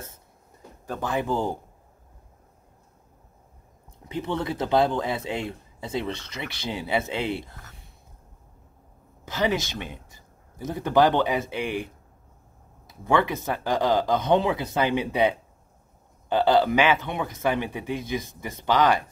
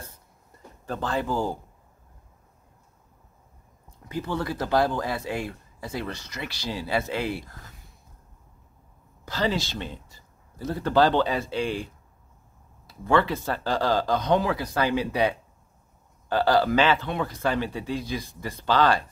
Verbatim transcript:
the Bible, people look at the Bible as a as a restriction, as a punishment. They look at the Bible as a work assi- uh, a homework assignment that a, a math homework assignment that they just despise.